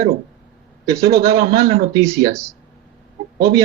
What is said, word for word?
que solo daba malas noticias. Obviamente